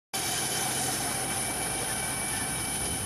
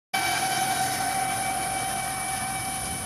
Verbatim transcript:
(no speech)